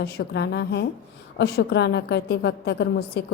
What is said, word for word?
शुक्राना है और शुक्राना करते वक्त अगर मुझसे